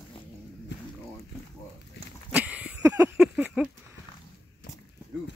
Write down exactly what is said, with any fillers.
Going too far.